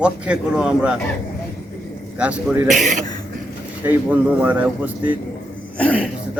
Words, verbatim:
পক্ষে কোনো আমরা কাজ করি না। সেই বন্ধু মায়েরা উপস্থিত